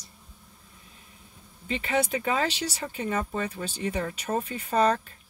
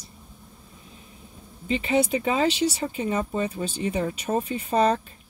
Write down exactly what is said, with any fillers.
Because the guy she's hooking up with was either a trophy fuck